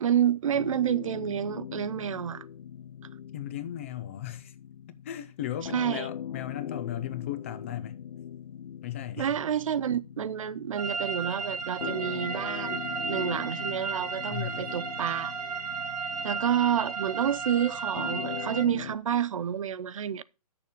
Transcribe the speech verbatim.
มันไม่มันเป็นเกมเลี้ยงเลี้ยงแมวอ่ะเกมเลี้ยงแมวเหรอ หรือว่าเป็นใช่แมวแมวนั่นเปล่าแมวที่มันพูดตามได้ไหมไม่ใช่ไม่ไม่ใช่มันมันมันมันจะเป็นเหมือนว่าแบบเราจะมีบ้านหนึ่งหลังใช่ไหมเราก็ต้องแบบไปตกปลาแล้วก็เหมือนต้องซื้อของเหมือนเขาจะมีคำใบ้ของน้องแมวมาให้เนี่ย